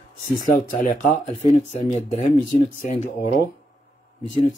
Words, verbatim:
السلسله والتعليقه ألفين وتسعمية درهم، ميتين وتسعين الاورو، ميتين